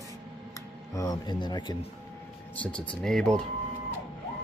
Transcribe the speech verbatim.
Um, and then I can, since it's enabled,